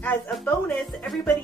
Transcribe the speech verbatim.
as a bonus, everybody